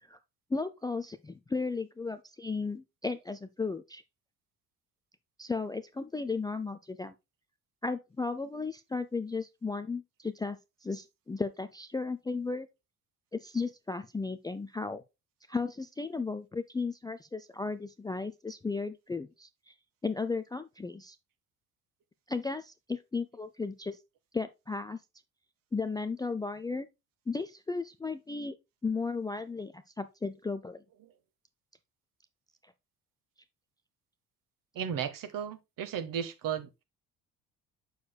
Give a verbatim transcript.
Locals clearly grew up seeing it as a food, so it's completely normal to them. I'd probably start with just one to test this, the texture and flavor. It's just fascinating how how sustainable protein sources are disguised as weird foods in other countries. I guess if people could just get past the mental barrier, these foods might be more widely accepted globally. In Mexico, there's a dish called